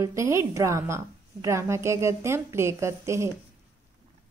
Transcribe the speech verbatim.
बोलते हैं drama. Drama क्या करते हैं हम? प्ले करते हैं।